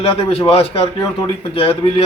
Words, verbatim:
ਤੇ ਵਿਸ਼ਵਾਸ ਕਰਕੇ ਹੁਣ ਥੋੜੀ ਪੰਚਾਇਤ ਵੀ